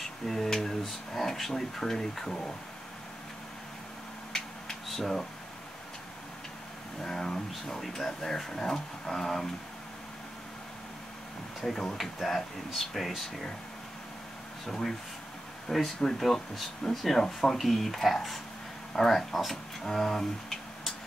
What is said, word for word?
is actually pretty cool. So now I'm just going to leave that there for now. Um, take a look at that in space here. So we've basically built this, this you know, funky path. Alright, awesome. Um,